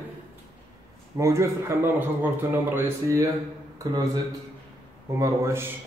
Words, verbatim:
موجود في الحمام الغرفة النوم الرئيسية كلوزت ومروش.